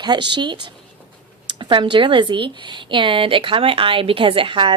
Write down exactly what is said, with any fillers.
cut sheet from Dear Lizzy, and it caught my eye because it has